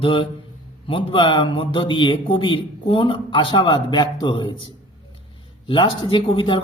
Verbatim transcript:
মধ্য দিয়ে কবির কোন আশাবাদ ব্যক্ত হয়েছে? লাস্ট যে কবিতার